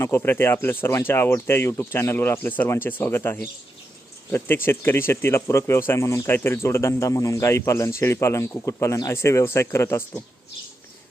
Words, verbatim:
कोपऱ्यात आपल्या सर्वांच्या आवडत्या यूट्यूब चॅनलवर आपले सर्वांचे स्वागत आहे। प्रत्येक शेतकरी शेतीला पूरक व्यवसाय म्हणून काहीतरी जोडधंदा म्हणून गाई पालन, शेळी पालन, कुक्कुटपालन असे व्यवसाय करत असतो।